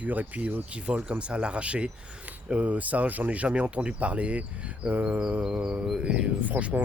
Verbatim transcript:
et puis euh, qui volent comme ça à l'arraché. Euh, ça, j'en ai jamais entendu parler. Euh, et euh, franchement,